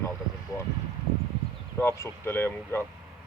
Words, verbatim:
kun rapsuttelee ja